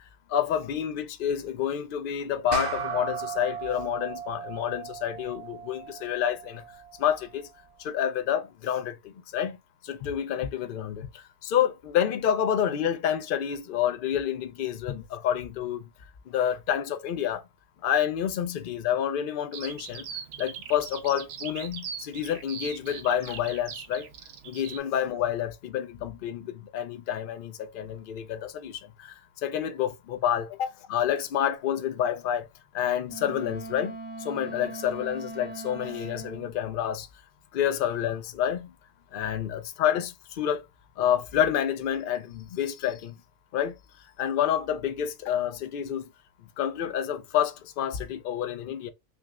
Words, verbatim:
of a beam which is going to be the part of a modern society, or a modern smart, modern society who- who going to civilize in smart cities, should have with the grounded things, right? So to be connected with grounded. So when we talk about the real time studies or real Indian case, with- according to the Times of India, I knew some cities I want, really want to mention. Like first of all, Pune citizen engage with by mobile apps, right? Engagement by mobile apps, people can complain with any time, any second, and they get the solution. Second with Bhop- Bhopal, uh, like smartphones with Wi-Fi and surveillance, right? So many like surveillance is like so many areas having a cameras, clear surveillance, right? And uh, third is Surat, uh, flood management and waste tracking, right? And one of the biggest uh, cities who's concluded as a first smart city over in, in India.